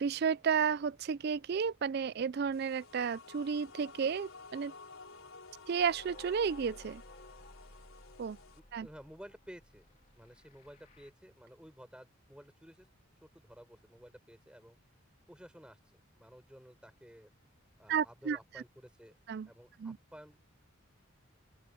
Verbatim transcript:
বিষয়টা হচ্ছে গিয়ে কি মানে এ ধরনের একটা চুরি থেকে মানে সে আসলে চলেই গিয়েছে? ও হ্যাঁ। হ্যাঁ, মোবাইলটা পেয়েছে। মানে সে মোবাইলটা পেয়েছে। মানে ওই ভ যার মোবাইলটা চুরি হয়েছে চোর তো ধরা পড়ছে। মোবাইলটা পেয়েছে এবং প্রশাসন আসছে। মানুষজন তাকে আ আচ্ছা, আদর আচ্ছা। আপ্যায়ন করেছে বুঝলাম। এবং হুম। আপ্যায়ন